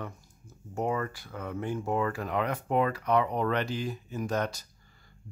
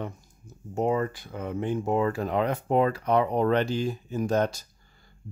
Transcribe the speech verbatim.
board, uh, main board and R F board are already in that